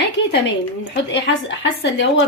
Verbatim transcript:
معاكي تمام. نحط ايه حاسه اللي هو